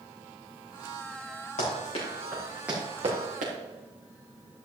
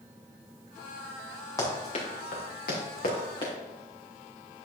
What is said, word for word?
(no speech)